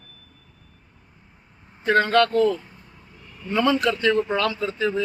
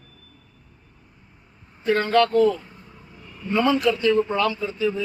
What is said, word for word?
तिरंगा को नमन करते हुए, प्रणाम करते हुए